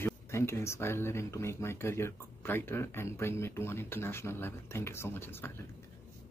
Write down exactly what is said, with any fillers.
Thank you, Inspire Living, to make my career brighter and bring me to an international level. Thank you so much, Inspire Living.